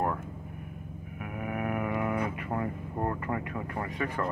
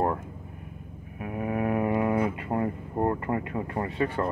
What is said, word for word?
Uh, twenty-four, twenty-two, and twenty-six.